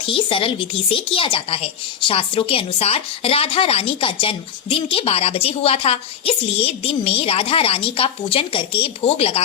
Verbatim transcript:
ही सरल विधि से किया जाता है। शास्त्रों के अनुसार राधा रानी का जन्म दिन के बारह बजे हुआ था, इसलिए दिन में राधा रानी का पूजन करके भोग लगा